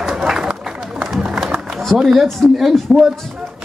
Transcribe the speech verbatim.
So, die letzten Endspurt.